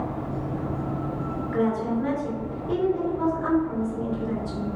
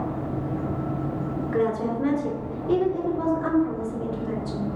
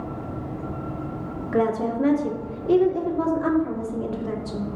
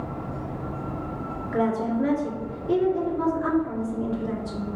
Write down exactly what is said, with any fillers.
Glad you have met you, even if it was an unpromising introduction.